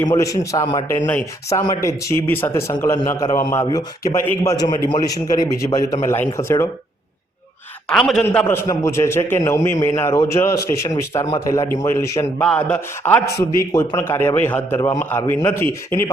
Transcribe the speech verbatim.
Demolition શા માટે નહીં, શા માટે જીબી સાથે સંકલન ન કરવામાં આવ્યું કે ભાઈ એક બાજુ અમે ડિમોલિશન કરીએ, બીજી બાજુ તમે લાઈન ખસેડો? આમ જનતા પ્રશ્ન પૂછે છે કે નવમી મેના રોજ સ્ટેશન વિસ્તારમાં થયેલા ડિમોલિશન બાદ આજ સુધી કોઈ પણ કાર્યવાહી હાથ ધરવામાં આવી નથી. એની